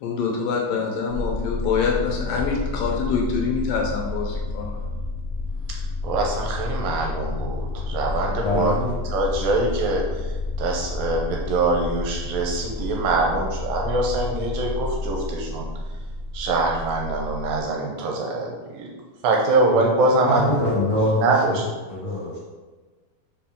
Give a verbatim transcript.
اون دوتا باید به نظرم مافیا باید مثلا امیر کارت دکتری میترسم بازی کنم. و اصلا خیلی معلوم بود روند بازی تا جایی که دست به داریوش رسید دیگه معلوم شد. امیر حسین یه جایی گفت جفتشون شهروندن و نزنید تا زد فکتای اولی بازم من نداشت.